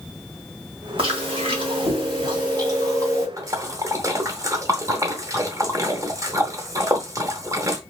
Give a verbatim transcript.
(no speech)